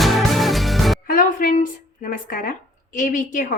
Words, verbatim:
Hello friends, ನಮಸ್ಕಾರ. A V K